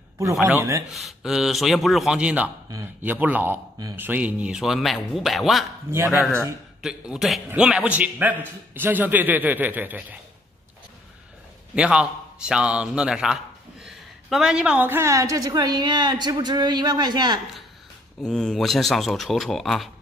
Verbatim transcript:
不是黄金的，呃，首先不是黄金的，嗯，也不老，嗯，所以你说卖五百万，我这是对，对我买不起，买不起。行行，对对对对对对对。你好，想弄点啥？老板，你帮我看看这几块银元值不值一万块钱？嗯，我先上手瞅瞅啊。